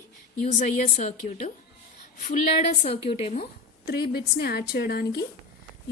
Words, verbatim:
Use అయ్యే circuit. Full adder circuit ఏమో three బిట్స్ని add చేయడానికి